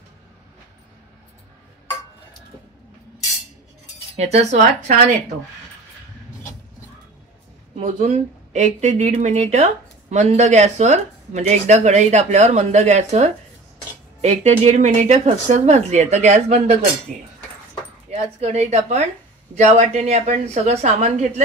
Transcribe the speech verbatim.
याचा स्वाद छान येतो. मोजून एक ते दीड मिनिट मंद गॅसवर, म्हणजे एकदा कढईत आपल्यावर मंद गॅसवर एक ते दीड मिनिट खसखस भाजली. आता गॅस बंद करते. याच कढईत आपण ज्या वाटेने आपण सगळं सामान घेतलं